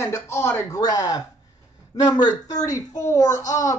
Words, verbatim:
And autograph number thirty-four of